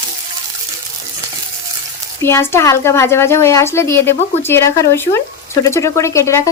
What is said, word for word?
পেঁয়াজটা হালকা ভাজা ভাজা হয়ে আসলে দিয়ে দেব কুচিয়ে রাখা রসুন, ছোট ছোট করে কেটে রাখা